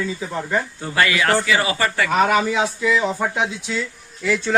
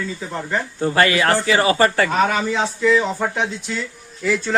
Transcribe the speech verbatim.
নিতে পারবেন। তো ভাই আজকের অফারটা কি? আর আমি আজকে অফারটা দিচ্ছি এই চুলা